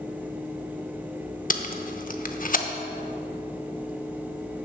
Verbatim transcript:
(no speech)